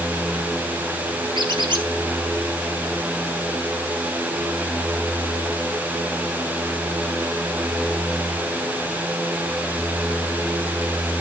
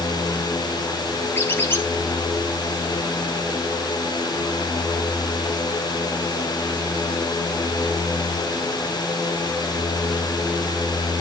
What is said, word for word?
(no speech)